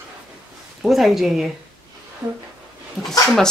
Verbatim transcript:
What are you doing here? Hmm. Okay, come back.